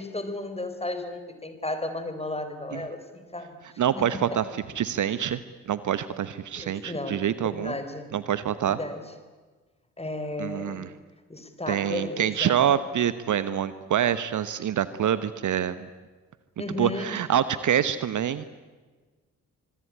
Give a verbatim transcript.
todo mundo dançar junto e tentar dar uma rebolada igual ela, assim, sabe? Não pode faltar fifty Cent, não pode faltar fifty Cent, não, de jeito algum, verdade, não pode faltar. É... Hum, tem Candy Shop, twenty one Questions, In The Club, que é muito uhum. boa. Outcast também.